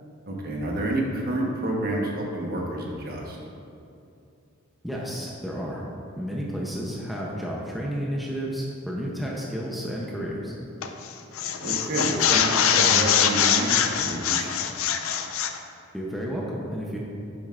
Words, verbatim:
Okay. And are there any current programs helping workers adjust? Yes, there are. Many places have job training initiatives for new tech skills and careers. Okay. Well, thank you for all the help on the information. I really appreciate it. You're very welcome. And if you